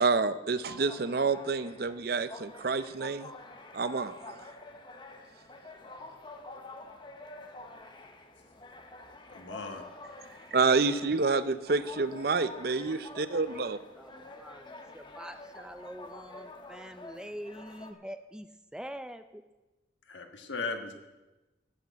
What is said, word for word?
Uh, it's this and all things that we ask in Christ's name. Amen. Amen. Now, Isha, you're going to have to fix your mic, man. You're still low. Shabbat Shalom, family. Happy Sabbath. Happy Sabbath.